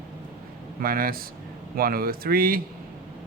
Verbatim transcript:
minus one over three